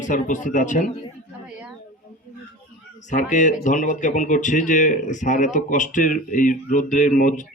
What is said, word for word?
sir উপস্থিত আছেন, স্যারকে ধন্যবাদ জ্ঞাপন করছি যে স্যার এত কষ্টের এই রোদ্রের মধ্যে